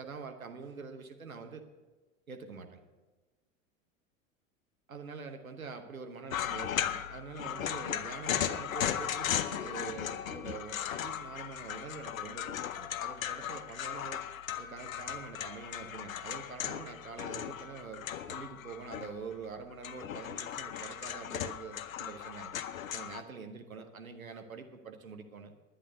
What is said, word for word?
தான் வாழ்க்கை அமையுங்கிற விஷயத்தை நான் வந்து ஏற்றுக்க மாட்டேங்க. அதனால எனக்கு வந்து அப்படி ஒரு மனநிலை. அதனால வந்து காலம் எனக்கு அமையணும் அப்படின்னு அதே காரணம் நான் காலையில் பள்ளிக்கு போகணும். அந்த ஒரு அரை மணி நேரமோ ஒரு பதினஞ்சு நிமிஷம் எனக்கு கிடைக்காது அப்படிங்கிறது அந்த விஷயம் தான். நான் நேரத்தில் எந்திரிக்கணும், அன்னைக்கான படிப்பு படித்து முடிக்கணும்.